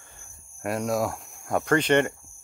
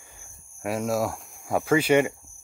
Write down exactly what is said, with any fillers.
And uh, I appreciate it.